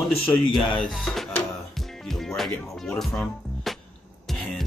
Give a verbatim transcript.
I wanted to show you guys, uh, you know, where I get my water from, and